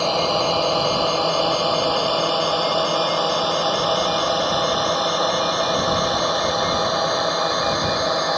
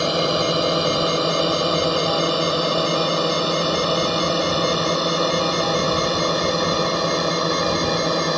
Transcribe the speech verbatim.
(no speech)